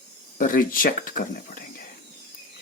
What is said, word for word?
Reject करने पड़ेंगे।